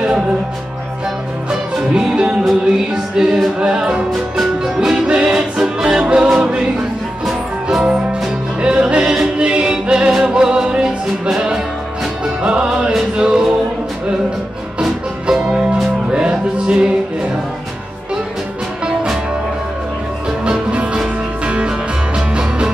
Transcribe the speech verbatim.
So even the least devout, we made some memories. Hell and ain't that what it's about? The party's over, we're at the takeout.